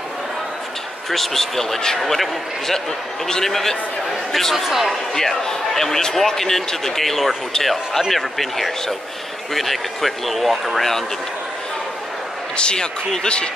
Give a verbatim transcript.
Christmas Village, or whatever, was that, what was the name of it? Christmas Hotel. Yeah, and we're just walking into the Gaylord Hotel. I've never been here, so we're going to take a quick little walk around and, and see how cool this is.